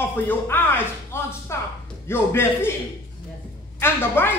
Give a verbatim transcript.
for your eyes unstop your deaf ear. And the Bible